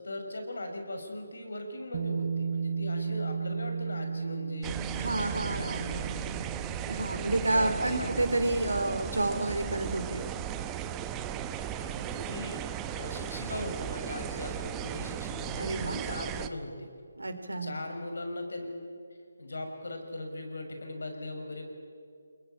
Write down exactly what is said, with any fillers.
तरच्या पण आधीपासून ती वर्किंगमध्ये होती. म्हणजे ती अशी आपल्याला काय वाटतं ना आजी म्हणजे म्हणजे आपण कुठेतरी जॉब जॉबला अच्छा. चार मुलांना ते जॉब करत, करत वेगवेगळ्या ठिकाणी बदल्या वगैरे